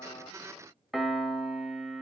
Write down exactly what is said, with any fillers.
(no speech)